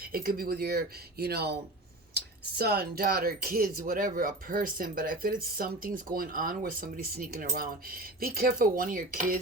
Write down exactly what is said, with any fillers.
It could be with your, you know, son, daughter, kids, whatever, a person. But I feel it's something's going on where somebody's sneaking around. Be careful one of your kids